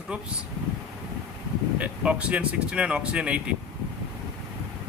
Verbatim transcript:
isotopes, oxygen sixteen and oxygen eighteen.